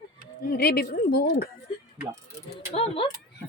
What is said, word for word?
Gravy, buog. Mama.